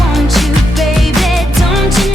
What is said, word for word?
(no speech)